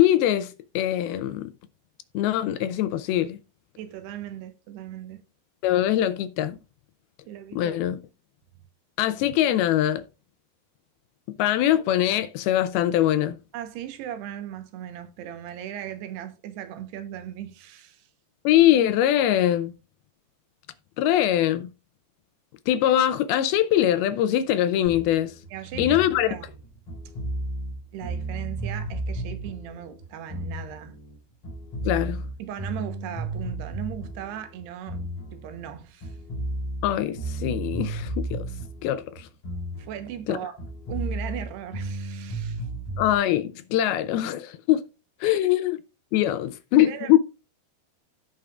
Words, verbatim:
límites, eh, no, es imposible. Sí, totalmente, totalmente. Te volvés loquita. Loquita. Bueno. Así que nada. Para mí os pone, soy bastante buena. Ah, sí, yo iba a poner más o menos, pero me alegra que tengas esa confianza en mí. Sí, re. Re. Tipo, a, a J P le repusiste los límites. Y, a J P y no me parece. La diferencia es que J P no me gustaba nada. Claro. Tipo, no me gustaba, punto. No me gustaba y no, tipo, no. Ay, sí. Dios, qué horror. Fue tipo claro. un gran error. Ay, claro. Dios. Pero